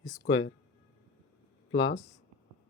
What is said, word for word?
square plus